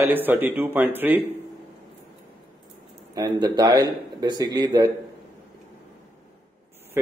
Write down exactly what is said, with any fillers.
Dial is thirty-two point three, and the dial basically that